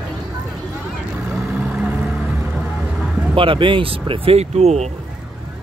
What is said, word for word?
Parabéns, prefeito.